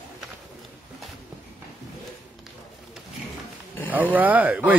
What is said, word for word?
All right. Wait.